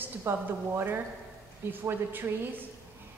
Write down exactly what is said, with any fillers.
just above the water, before the trees.